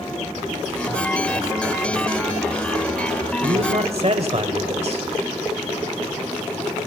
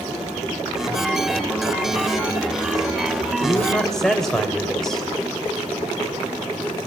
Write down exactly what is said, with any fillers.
You aren't satisfied with this.